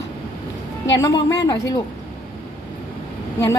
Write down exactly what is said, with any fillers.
แงนมามองแม่หน่อยสิลูกแงนมา